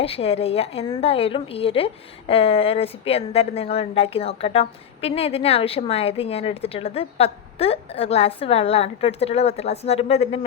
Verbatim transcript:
Share ചെയ്യുക. എന്തായാലും ഈ ഒരു റെസിപ്പി എന്തായാലും നിങ്ങൾ ഉണ്ടാക്കി നോക്കട്ടോ. പിന്നെ ഇതിനാവശ്യമായത് ഞാൻ എടുത്തിട്ടുള്ളത് പത്ത് ഗ്ലാസ് വെള്ളമാണ് കേട്ടോ എടുത്തിട്ടുള്ളത്. പത്ത് ഗ്ലാസ് എന്ന് പറയുമ്പോൾ ഇതിൻ്റെ